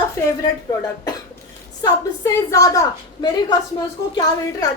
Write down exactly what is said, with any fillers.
favourite product सबसे ज्यादा मेरे कस्टमर्स को क्या मिल रहा है,